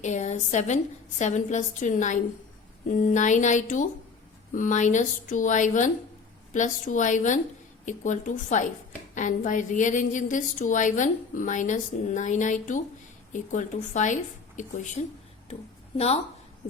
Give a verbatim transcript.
uh, seven, seven plus two, nine, nine i two minus two i one plus two i one equal to five, and by rearranging this, two i one minus nine i two equal to five, equation two. Now